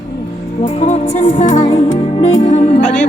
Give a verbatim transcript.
ว่าคบฉันไปด้วยคำว่า